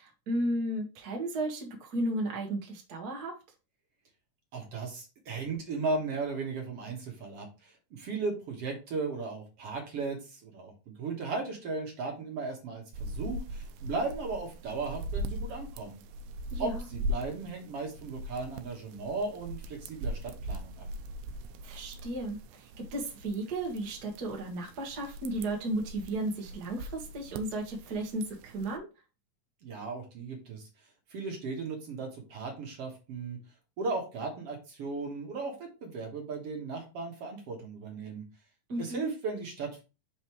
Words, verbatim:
Hm, bleiben solche Begrünungen eigentlich dauerhaft? Auch das hängt immer mehr oder weniger vom Einzelfall ab. Viele Projekte oder auch Parklets oder auch begrünte Haltestellen starten immer erstmal als Versuch, bleiben aber oft dauerhaft, wenn sie gut ankommen. Ob Ja, sie bleiben, hängt meist vom lokalen Engagement und flexibler Stadtplanung ab. verstehe. Gibt es Wege, wie Städte oder Nachbarschaften die Leute motivieren, sich langfristig um solche Flächen zu kümmern? Ja, auch die gibt es. Viele Städte nutzen dazu Patenschaften oder auch Gartenaktionen oder auch Wettbewerbe, bei denen Nachbarn Verantwortung übernehmen. Es Mhm. hilft, wenn die Stadt